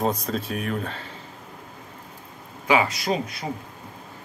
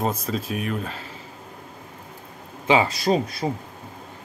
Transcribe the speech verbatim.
двадцать третье июля. Да, шум, шум.